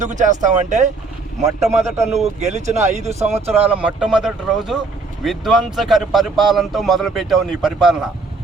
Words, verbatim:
ఎందుకు చేస్తామంటే మొట్టమొదట నువ్వు గెలిచిన ఐదు సంవత్సరాల మొట్టమొదటి రోజు విధ్వంసకర పరిపాలనతో మొదలుపెట్టావు నీ పరిపాలన.